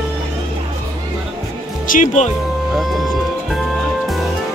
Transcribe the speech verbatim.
Cheap boy.